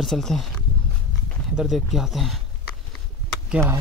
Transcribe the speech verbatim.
चलते हैं, इधर देख के आते हैं क्या है।